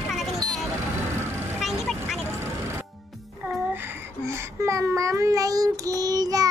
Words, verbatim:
खाना तो नहीं खाया खाएंगे बट आने दो। मम्मा नहीं किया।